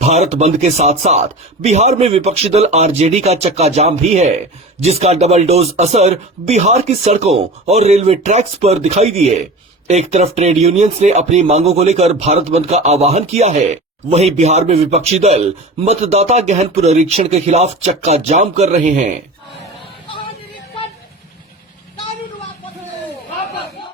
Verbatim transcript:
भारत बंद के साथ साथ बिहार में विपक्षी दल आरजेडी का चक्का जाम भी है, जिसका डबल डोज असर बिहार की सड़कों और रेलवे ट्रैक्स पर दिखाई दिए। एक तरफ ट्रेड यूनियंस ने अपनी मांगों को लेकर भारत बंद का आह्वान किया है, वहीं बिहार में विपक्षी दल मतदाता गहन पुनरीक्षण के खिलाफ चक्का जाम कर रहे हैं।